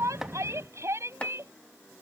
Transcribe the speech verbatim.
Are you kidding me?